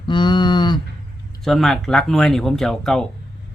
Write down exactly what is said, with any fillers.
อืมส่วนมากหลักหน่วยนี่ผมจะเอาเก้า